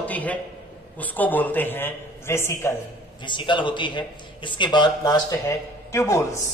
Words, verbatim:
होती है उसको बोलते हैं वेसिकल, वेसिकल होती है। इसके बाद लास्ट है ट्यूबुल्स।